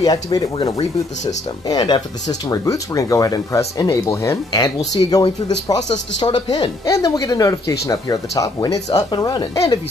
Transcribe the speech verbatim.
Deactivate it, we're going to reboot the system. And after the system reboots, we're going to go ahead and press Enable H I N, and we'll see it going through this process to start up H I N. And then we'll get a notification up here at the top when it's up and running. And if you